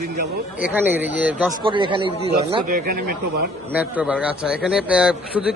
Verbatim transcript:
এখানে যশোরের এখানে মেট্রো বার মেট্রো বার আচ্ছা এখানে শুধু